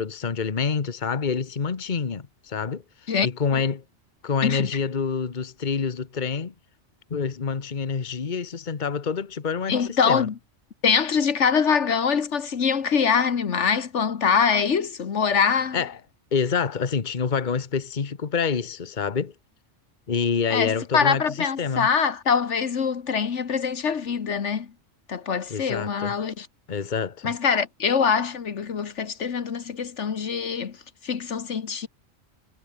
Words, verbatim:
produção de alimentos, sabe? Ele se mantinha, sabe? E com a, en- com a energia do- dos trilhos do trem, eles mantinha energia e sustentava todo, tipo, era um ecossistema. Então, dentro de cada vagão, eles conseguiam criar animais, plantar, é isso? Morar. É, exato, assim, tinha um vagão específico para isso, sabe? E aí É, era se todo um parar para ecossistema. pensar, talvez o trem represente a vida, né? Tá, pode ser uma Exato, analogia. exato. Mas, cara, eu acho, amigo, que eu vou ficar te devendo nessa questão de ficção científica.